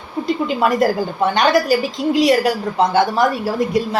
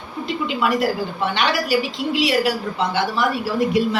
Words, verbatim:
குட்டி குட்டி மனிதர்கள் இருப்பாங்க. நரகத்தில் எப்படி கிங்கிலியர்கள் இருப்பாங்க, அது மாதிரி இங்கே வந்து கில்மேன்